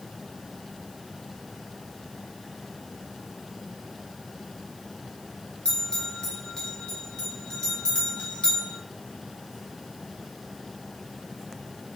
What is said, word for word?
(no speech)